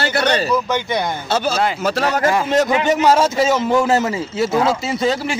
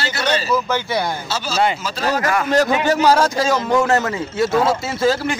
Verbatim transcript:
कर रहे बैठे हैं। अब मतलब अगर तुम एक रुपये महाराज कहो मोह नहीं मनी, ये दोनों तीन सौ एक